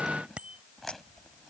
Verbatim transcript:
(no speech)